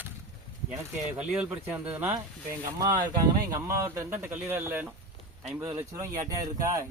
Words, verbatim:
எனக்கு கல்லீரல் பிரச்சனை வந்ததுன்னா இப்போ எங்கள் அம்மா இருக்காங்கன்னா எங்கள் அம்மாவிட்ட இருந்து அந்த கல்லீரல் ஐம்பது லட்ச ரூபா யார்ட்டையா இருக்கா